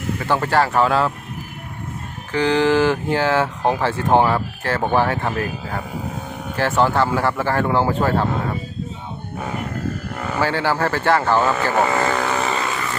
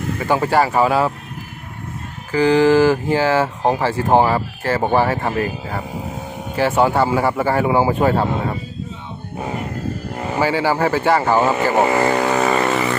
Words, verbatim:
ไม่ต้องไปจ้างเขานะครับคือเฮียของไผ่สีทองครับแกบอกว่าให้ทำเองนะครับแกสอนทำนะครับแล้วก็ให้ลูกน้องมาช่วยทำนะครับไม่แนะนำให้ไปจ้างเขาครับแกบอก